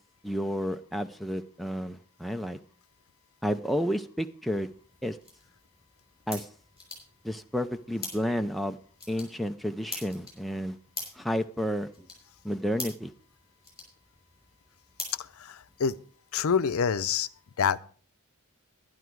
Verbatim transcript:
your absolute um, highlight. I've always pictured it as this perfectly blend of ancient tradition and hyper modernity. It truly is that